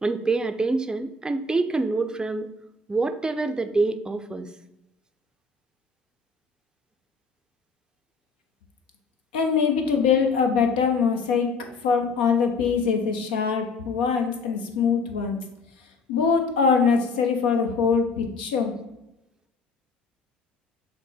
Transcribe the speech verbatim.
and pay attention and take a note from whatever the day offers. And maybe to build a better mosaic for all the pieces, the sharp ones and smooth ones. Both are necessary for the whole picture.